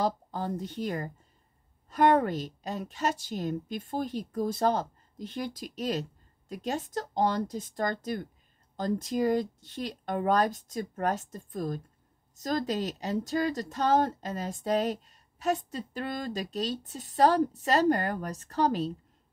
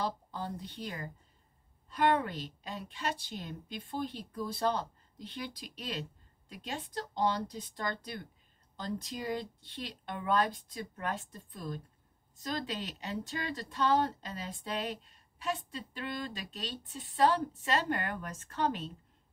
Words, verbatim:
up on the hill. Hurry and catch him before he goes up the hill to eat. The guests aren't started until he arrives to bless the food. So they entered the town, and as they passed through the gate, Samuel was coming.